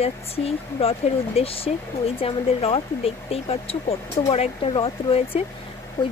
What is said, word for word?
যাচ্ছি রথের উদ্দেশ্যে। ওই যে আমাদের রথ দেখতেই পাচ্ছ, কত বড় একটা রথ রয়েছে।